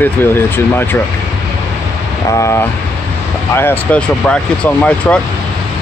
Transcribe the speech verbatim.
fifth wheel hitch in my truck. Uh, I have special brackets on my truck